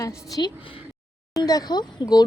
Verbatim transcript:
আসছি। দেখো গরু